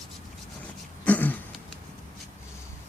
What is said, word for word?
(no speech)